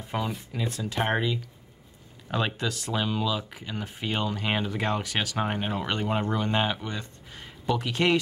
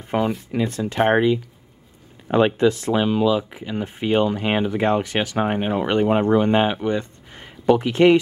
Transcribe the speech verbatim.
phone in its entirety. I like the slim look and the feel and the hand of the Galaxy S nine. I don't really want to ruin that with bulky case.